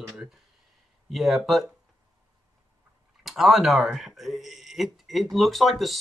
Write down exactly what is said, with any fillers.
So, yeah, but I don't know. It it looks like the